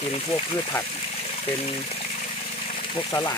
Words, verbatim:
กินพวกพืชผักเป็นพวกสลัด